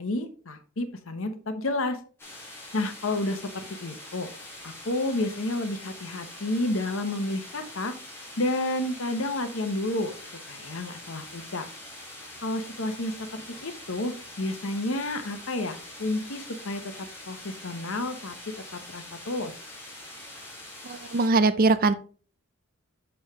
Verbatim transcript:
tapi pesannya tetap jelas. Nah, kalau udah seperti itu, aku biasanya lebih hati-hati dalam memilih kata dan kadang latihan dulu supaya nggak salah ucap. Kalau situasinya seperti itu, biasanya apa ya kunci supaya tetap profesional tapi tetap terasa tulus? Menghadapi rekan